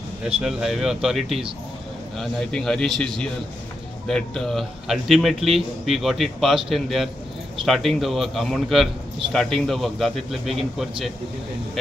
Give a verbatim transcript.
National Highway Authorities, and I think Harish is here, that uh, ultimately we got it passed and they are starting the work. Amonkar starting the work. That is begin korche.